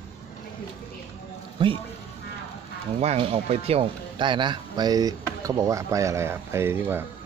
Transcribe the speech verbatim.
เฮ้ยว่างๆออกไปเที่ยวได้นะไปเขาบอกว่าไปอะไรอ่ะไปที่ว่า